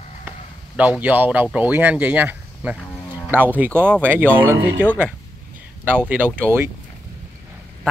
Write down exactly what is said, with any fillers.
Đầu giò, đầu trụi nha anh chị nha. Nè, đầu thì có vẻ giò lên phía trước nè. Đầu thì đầu trụi.